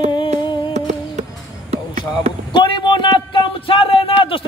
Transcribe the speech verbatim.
করিব না কাম ছাড়ে না দোস্ত